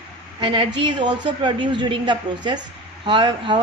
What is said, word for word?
Energy is also produced during the process. However,